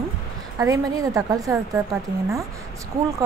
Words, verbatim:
அதே மாதிரி இந்த தக்காளி சாதத்தை பார்த்தீங்கன்னா ஸ்கூல்